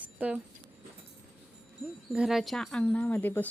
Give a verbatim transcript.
घराच्या अंगणामध्ये बस